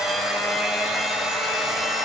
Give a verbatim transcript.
(no speech)